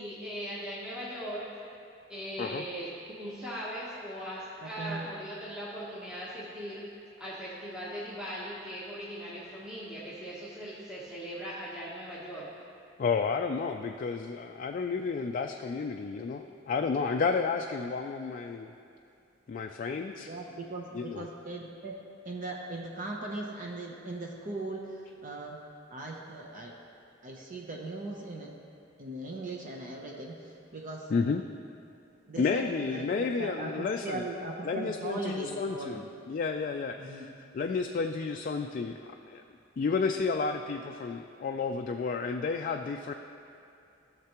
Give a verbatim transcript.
Y eh, allá en Nueva York, Ujú. eh, tú sabes o has ah, podido tener la oportunidad de asistir al Festival de Diwali, que es originario from India, que si eso se, se celebra allá en Nueva York. Oh, I don't know because I don't live in that community, you know. I don't know. I gotta ask in one of my my friends, Yeah, because you know. because in, in the in the companies and in, in the school, uh, I I I see the news in in English and everything because Mm-hmm. they said Maybe, that maybe. the Uh, listen, official let me official explain to you holiday for something. Yeah, yeah, yeah. Mhm. Let me explain to you something. You're gonna see a lot of people from all over the world, and they have different